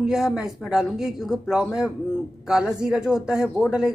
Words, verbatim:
यह मैं इसमें डालूंगी क्योंकि पुलाव में काला जीरा जो होता है वो डलेगा।